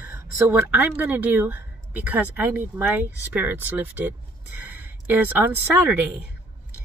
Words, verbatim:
So what I'm going to do, because I need my spirits lifted, is on Saturday,